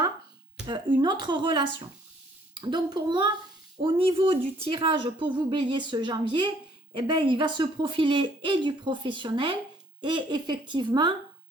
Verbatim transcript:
une autre relation. Donc pour moi, au niveau du tirage pour vous Bélier ce janvier, eh ben, il va se profiler et du professionnel et effectivement